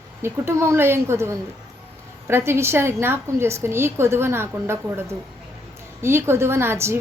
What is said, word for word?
నీ కుటుంబంలో ఏం కొదువ ఉంది? ప్రతి విషయాన్ని జ్ఞాపకం చేసుకుని ఈ కొదువ నాకు ఉండకూడదు, ఈ కొదువ నా జీవితం